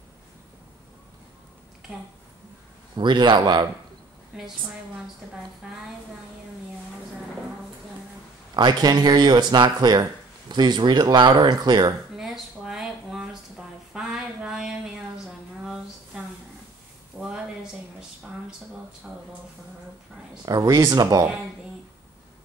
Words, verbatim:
Okay. Read it out loud. Miss White wants to buy five value meals at all dinner. I can't hear you. It's not clear. Please read it louder and clearer. Miss White wants to buy five value meals at Mel's Diner. What is a responsible total for her price? A reasonable.